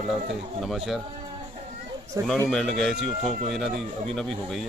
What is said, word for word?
ਪਹਿਲਾਂ ਉੱਥੇ ਨਵਾਂ ਸ਼ਹਿਰ ਉਹਨਾਂ ਨੂੰ ਮਿਲਣ ਗਏ ਸੀ, ਉੱਥੋਂ ਕੋਈ ਇਹਨਾਂ ਦੀ ਅਭੀ ਨਵੀ ਹੋ ਗਈ ਹੈ।